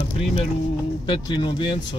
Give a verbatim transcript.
Na primjer u Petrinom Vijencu